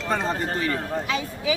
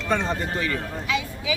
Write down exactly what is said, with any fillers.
আপনার হাতে তৈরি হয়।